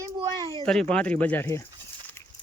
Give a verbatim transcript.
તરી પાંત્રી બજાર છે